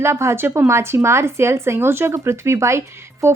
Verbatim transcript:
જિલ્લા ભાજપ માછીમાર સેલ સંયોજક પૃથ્વીભાઈ